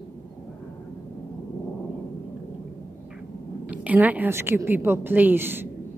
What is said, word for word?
And I ask you people, please,